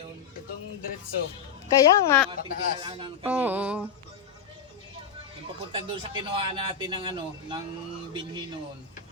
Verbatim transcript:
Itong diretso. Kaya nga. Oo. Yung papunta doon sa kinuha natin ng ano, ng binhi noon.